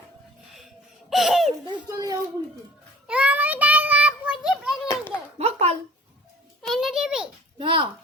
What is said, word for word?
চলে যাও বলতে এবার আমাকে ডাল পড়ি পেরে দে মকল এনে দিবি না